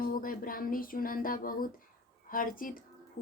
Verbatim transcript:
हो गए। ब्राह्मणी चुनिंदा बहुत हर्षित